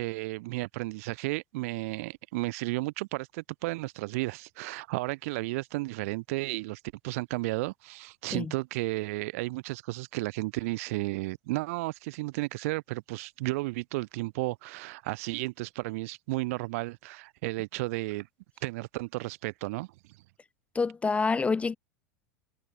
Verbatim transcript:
eh, mi aprendizaje me, me sirvió mucho para esta etapa de nuestras vidas. Ahora que la vida es tan diferente y los tiempos han cambiado, Sí, siento que hay muchas cosas que la gente dice, no, es que así no tiene que ser, pero pues yo lo viví todo el tiempo así, entonces para mí es muy normal el hecho de tener tanto respeto, ¿no? total. Oye,